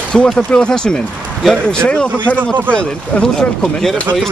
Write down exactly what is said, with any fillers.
Þú ert að bjóða þessu minn. Segðu okkur hverjum þú ert að bjóða inn, en þú ert velkominn.